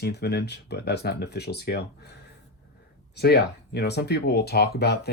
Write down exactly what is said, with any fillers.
sixteenth of an inch, but that's not an official scale. So yeah, you know, some people will talk about things